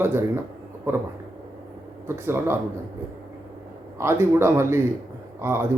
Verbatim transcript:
జరిగిన పొరపాటు తొక్కిసలాట ఆరుగురు చనిపోయారు. అది కూడా మళ్ళీ అది